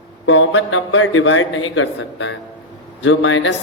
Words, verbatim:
common number divide नहीं कर सकता है, जो माइनस